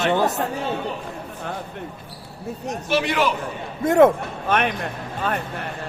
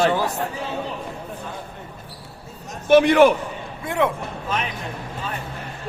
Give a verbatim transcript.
Pomiro! Miro! Aynen, aynen.